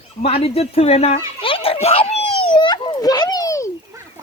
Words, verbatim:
মানিজ্য থুবে না।